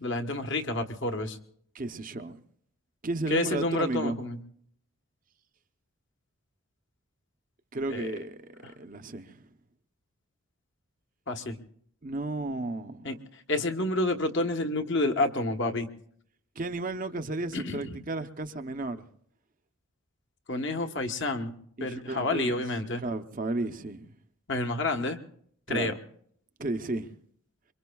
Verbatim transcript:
De la gente más rica, papi, Forbes. ¿Qué sé yo? ¿Qué es el, ¿Qué es el número atómico? atómico? Creo eh, que la sé. Fácil. No. Es el número de protones del núcleo del átomo, papi. ¿Qué animal no cazarías si practicaras caza menor? Conejo, faisán, jabalí, obviamente. Claro, jabalí, sí. Es el más grande, creo. Sí. Sí.